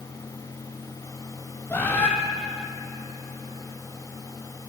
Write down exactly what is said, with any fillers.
(no speech)